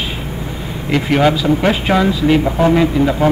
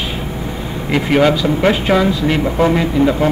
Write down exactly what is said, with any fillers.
If you have some questions, leave a comment in the comment